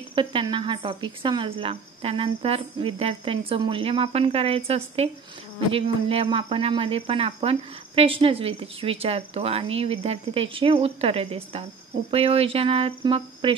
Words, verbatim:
कितपत त्यांना हा टॉपिक समजला। त्यानंतर विद्यार्थ्यांचं मूल्यमापन करायचं असते, म्हणजे मूल्यमापनामध्ये पण आपण प्रश्नच विचारतो आणि विद्यार्थी त्याची उत्तरे देतात। उपयोजनात्मक